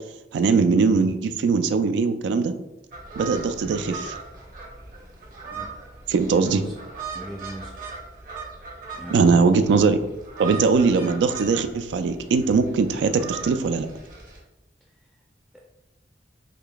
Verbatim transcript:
هنعمل منين ونجيب فين ونسوي ايه والكلام ده، بدأ الضغط ده يخف. فهمت قصدي؟ انا وجهة نظري. طب انت قول لي لما الضغط ده يخف عليك، انت ممكن حياتك تختلف ولا لا؟